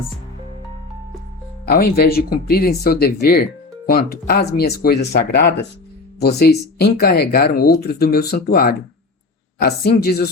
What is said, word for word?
Ao invés de cumprirem seu dever quanto às minhas coisas sagradas, vocês encarregaram outros do meu santuário. Assim diz o